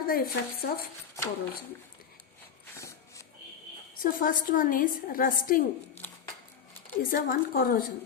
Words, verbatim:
the effects of corrosion. So first one is rusting is a one corrosion.